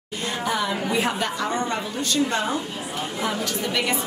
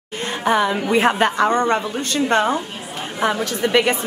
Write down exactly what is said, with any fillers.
Um, we have the Our Revolution bow, um, which is the biggest